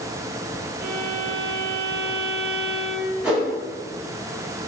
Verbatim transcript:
(no speech)